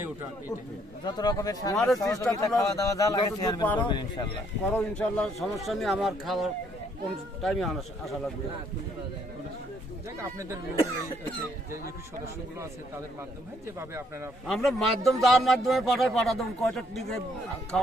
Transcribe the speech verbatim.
যত রকমের খাওয়া দাওয়া যা লাগে ইনশাআল্লাহ করো ইনশাআল্লাহ সমস্যা নেই। আমার খাবার কোন টাইমে আসা লাগবে আপনাদের যে ইউপি সদস্যগুলো আছে তাদের মাধ্যমে যেভাবে আপনারা আমরা মাধ্যম যার মাধ্যমে পাঠাই পাঠাতাম কয়টা দিকে